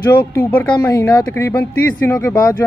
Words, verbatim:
जो अक्टूबर का महीना है तकरीबन तीस दिनों के बाद जो